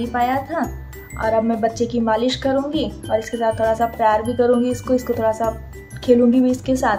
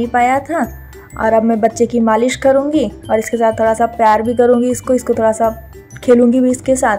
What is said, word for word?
नहीं पाया था। और अब मैं बच्चे की मालिश करूँगी और इसके साथ थोड़ा सा प्यार भी करूँगी इसको इसको थोड़ा सा खेलूँगी भी इसके साथ।